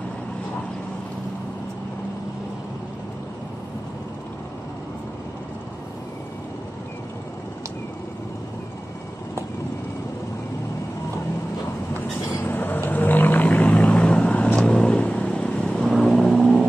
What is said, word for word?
(no speech)